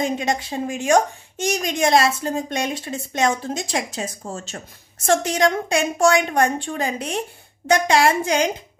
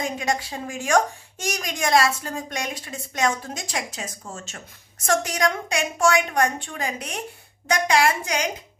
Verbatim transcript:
Introduction video ఈ video last లో మీకు ప్లేలిస్ట్ డిస్ప్లే అవుతుంది, చెక్ చేసుకోవచ్చు. So theorem ten point one చూడండి. The tangent